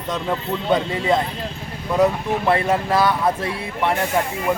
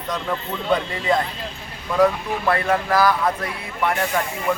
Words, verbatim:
धरणं फुल भरलेली आहे, परंतु महिलांना आजही पाण्यासाठी